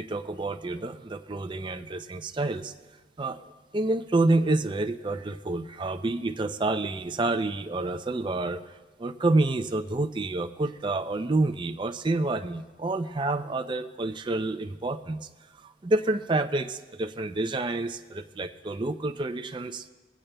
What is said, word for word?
we talk about you know the clothing and dressing styles. Uh, Indian clothing is very colorful, uh, be it a sari, sari or a salwar or kameez or dhoti or kurta or lungi or sherwani, all have other cultural importance. Different fabrics, different designs reflect the local traditions,